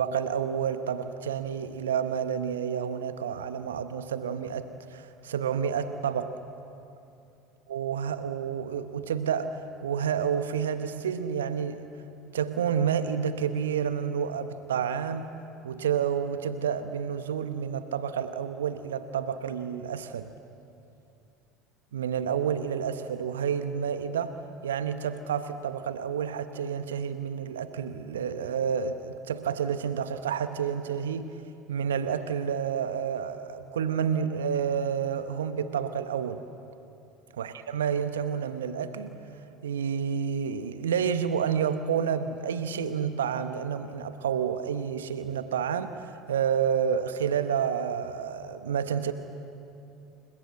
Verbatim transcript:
الطبق الأول. الطبق الثاني إلى ما لا نهاية، هناك على ما أظن سبعمائة سبعمائة طبق، وتبدأ وفي هذا السجن يعني تكون مائدة كبيرة مملوءة بالطعام، وتبدأ بالنزول من الطبق الأول إلى الطبق الأسفل، من الأول إلى الأسفل، وهي المائدة يعني تبقى في الطبق الأول حتى ينتهي من الأكل، تبقى ثلاثين دقيقة حتى ينتهي من الأكل كل من هم بالطبق الأول. وحينما ينتهون من الأكل لا يجب أن يبقون بأي شيء من الطعام، لأنهم إن أبقوا أي شيء من الطعام خلال ما تنتهي